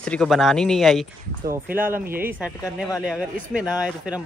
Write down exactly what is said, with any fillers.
मिस्त्री को बनानी नहीं आई, तो फिलहाल हम यही सेट करने वाले हैं। अगर इसमें ना आए तो फिर हम